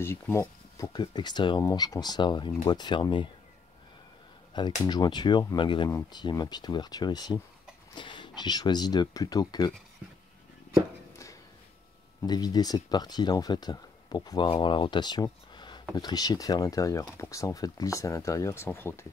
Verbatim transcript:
Basiquement, pour que extérieurement je conserve une boîte fermée avec une jointure, malgré mon petit, ma petite ouverture ici, j'ai choisi de, plutôt que d'évider cette partie là en fait, pour pouvoir avoir la rotation, de tricher de faire l'intérieur, pour que ça en fait glisse à l'intérieur sans frotter.